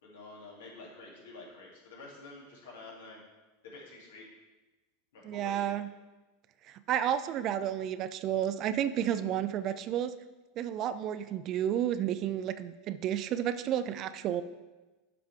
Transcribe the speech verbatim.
banana, maybe like grapes. I do like grapes, but the rest of them just kind of, I don't know, they're a bit too sweet. But probably, Yeah. I also would rather only eat vegetables. I think because one, for vegetables, there's a lot more you can do with making like a, a dish with a vegetable, like an actual